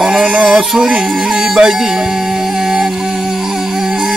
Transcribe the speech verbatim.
অনন সুরি বাইদি